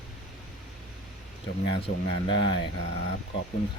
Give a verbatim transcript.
จบงานส่งงานได้ครับขอบคุณครับ